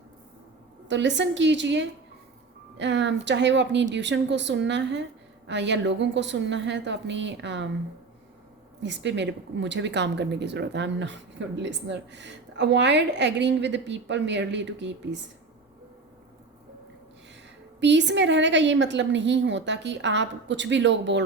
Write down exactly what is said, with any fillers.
तो लिसन कीजिए, चाहे वो अपनी इंट्यूशन को सुनना है या लोगों को सुनना है, तो अपनी इस पे मेरे मुझे भी काम करने की ज़रूरत है। I am not good listener. Avoid agreeing with the people merely to keep piece. Piece में रहने का ये मतलब नहीं होता कि आप कुछ भी लोग बोल